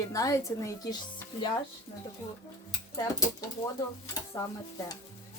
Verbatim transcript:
Єднаються на якийсь пляж, на таку теплу погоду, саме те.